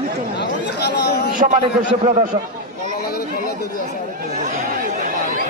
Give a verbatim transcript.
সম্মানিত সুপ্রিয় দর্শক